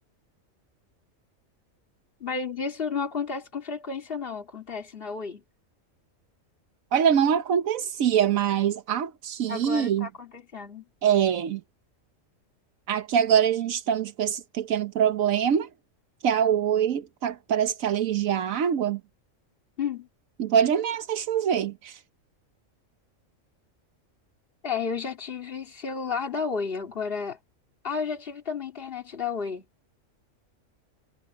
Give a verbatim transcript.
Mas isso não acontece com frequência, não. Acontece na Oi. Olha, não acontecia, mas Agora tá aqui acontecendo. é, aqui agora a gente estamos com esse pequeno problema, que a Oi tá, parece que alergia à água, Hum. não pode ameaçar chover. É, eu já tive celular da Oi. Agora. Ah, eu já tive também internet da Oi.